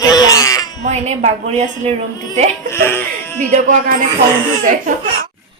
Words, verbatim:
মই এনে বাগৰি আছিলোঁ ৰুমটোতে ভিডিঅ' কৰাৰ কাৰণে খং উঠিছে